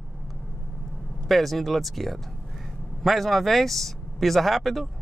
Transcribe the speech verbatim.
pezinho do lado esquerdo. Mais uma vez, pisa rápido.